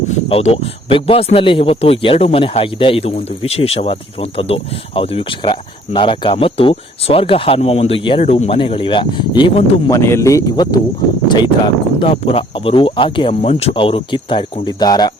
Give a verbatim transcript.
ಹೌದು, big boss ನಲ್ಲಿ ಇವತ್ತು ಎರಡು ಮನೆ ಆಗಿದೆ. ಇದು ಒಂದು ವಿಶೇಷವಾಗಿರುವಂತದ್ದು. ಹೌದು ವೀಕ್ಷಕರ, ನರಕ ಮತ್ತು ಸ್ವರ್ಗ ಅನ್ನುವ ಒಂದು ಎರಡು ಮನೆಗಳಿವೆ. ಈ ಒಂದು ಮನೆಯಲ್ಲಿ ಇವತ್ತು ಚೈತ್ರ ಕುಂದಾಪುರ ಅವರು ಹಾಗೆ ಮಂಜು ಅವರು ಕಿತ್ತಾಡಿಕೊಂಡಿದ್ದಾರೆ.